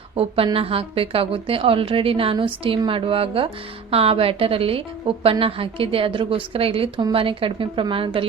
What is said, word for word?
ಉಪ್ಪನ್ನು ಹಾಕಬೇಕಾಗುತ್ತೆ. ಆಲ್ರೆಡಿ ನಾನು ಸ್ಟೀಮ್ ಮಾಡುವಾಗ ಆ ಬ್ಯಾಟರಲ್ಲಿ ಉಪ್ಪನ್ನು ಹಾಕಿದ್ದೆ, ಅದ್ರಗೋಸ್ಕರ ಇಲ್ಲಿ ತುಂಬಾ ಕಡಿಮೆ ಪ್ರಮಾಣದಲ್ಲಿ